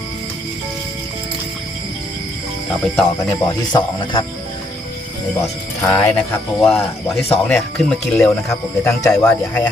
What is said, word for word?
เราไปต่อกันในบ่อที่สองนะครับในบ่อสุดท้ายนะครับเพราะว่าบ่อที่สองเนี่ยขึ้นมากินเร็วนะครับผมเลยตั้งใจว่าเดี๋ยวให้